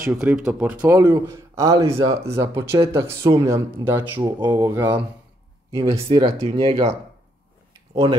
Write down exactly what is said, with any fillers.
u kripto portfoliju, ali za, za početak sumnjam da ću ovoga investirati u njega. Onaj